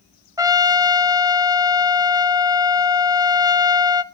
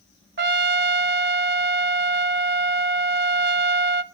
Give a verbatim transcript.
(no speech)